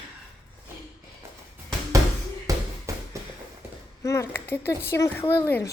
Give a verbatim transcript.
Марк, ти тут сім хвилин.